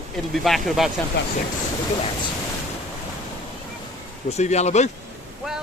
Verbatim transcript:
It'll be back at about ten past six. Look at that. We'll see you, Alaboo.